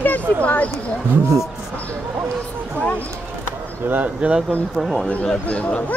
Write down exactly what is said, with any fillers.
Che simpatico! Ce l'ha come il parone quella zebra.